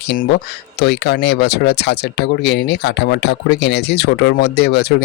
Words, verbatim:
কিনবো, তো এই কারণে এবছর আর ছাঁচের ঠাকুর কিনিনি, কাঠামোর ঠাকুরই কিনেছি। ছোটোর মধ্যে এবছর